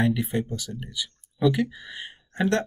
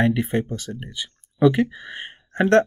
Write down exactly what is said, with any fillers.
ninety-five percent. Okay, and the